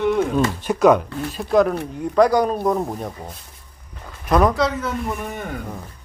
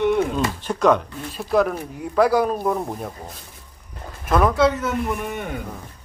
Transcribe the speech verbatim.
음, 색깔. 이 색깔은 이 빨간 거는 뭐냐고. 전원 색깔이라는 거는 음.